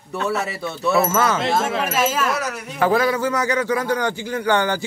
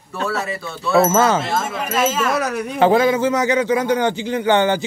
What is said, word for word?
Dólares, todo, todo. Oh, más. Dólares, acuérdate que nos fuimos a aquel restaurante, la chicle, la, la